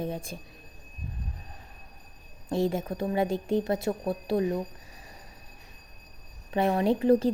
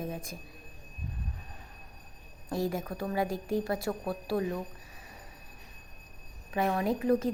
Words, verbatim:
হয়ে গেছে। এই দেখো তোমরা দেখতেই পাচ্ছ কত লোক, প্রায় অনেক লোকই